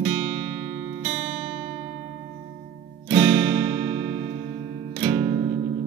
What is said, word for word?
(no speech)